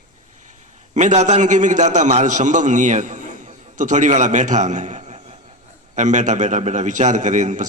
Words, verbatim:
મેં દાતાને કહ્યું કે દાતા મારે સંભવ નહીં. તો થોડી વાર બેઠા અમે એમ બેઠા બેઠા બેઠા વિચાર કરીને